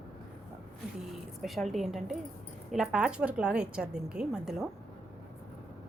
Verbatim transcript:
ఇది స్పెషాలిటీ ఏంటంటే ఇలా ప్యాచ్ వర్క్ లాగా ఇచ్చారు దీనికి మధ్యలో.